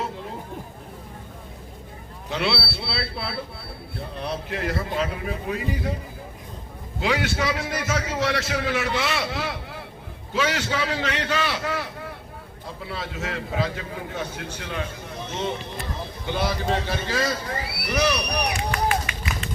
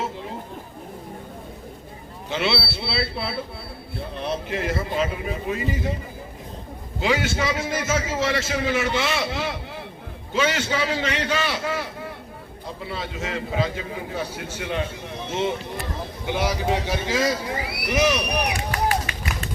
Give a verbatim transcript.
करो exploit part. क्या आपके यहाँ पार्टर में कोई नहीं था? कोई इस काबिल नहीं था कि वो इलेक्शन में लड़ता? कोई इस काबिल नहीं था। अपना जो है प्रोजेक्टों का सिलसिला दो ब्लॉक में करके